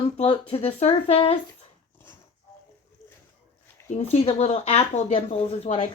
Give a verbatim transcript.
float to the surface. You can see the little apple dimples is what I